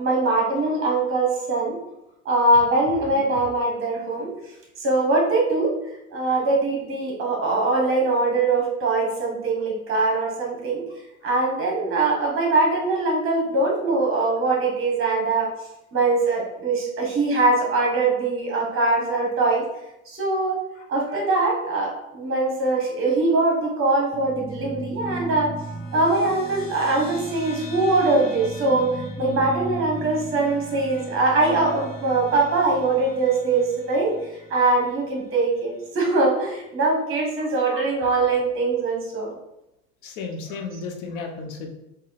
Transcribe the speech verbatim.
my maternal uncle's son uh, when when I'm at their home. So what they do, uh, they did the uh, uh, online order of toys, something like car or something, and then uh, my maternal uncle don't know uh, what it is, and uh, means, uh, which- he has ordered the uh, cars or toys. So after that, uh, means, uh, sh- he got the call for the delivery, and uh, uh, my uncle uncle says, who ordered this? So my maternal uncle's son says, uh, I uh, uh, Papa, I ordered this this thing, and you can take it. So now kids is ordering online things also. Same, same. This thing happens with